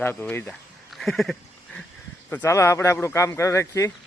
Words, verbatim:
જાતું હોય જા તો ચાલો આપણે આપણું કામ કરી રાખીએ